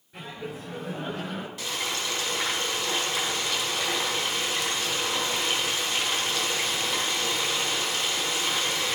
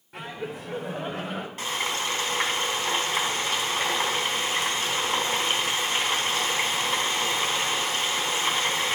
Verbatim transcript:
(no speech)